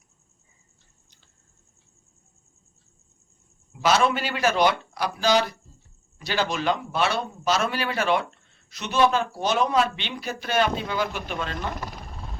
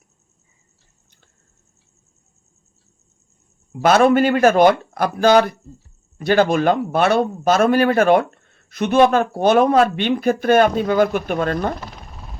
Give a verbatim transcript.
বারো millimetre rod আপনার যেটা বললাম বারো বারো মিলিমিটার রড শুধু আপনার কলম আর বিম ক্ষেত্রে আপনি ব্যবহার করতে পারেন না,